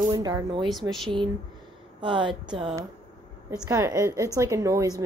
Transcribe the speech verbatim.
ruined our noise machine. Uh, it, uh, it's kind of, it, it's like a noise machine.